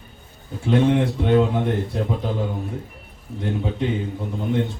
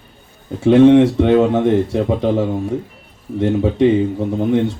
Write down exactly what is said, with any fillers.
Cleanliness drive అన్నది చేపట్టాలని ఉంది. దీన్ని బట్టి కొంతమంది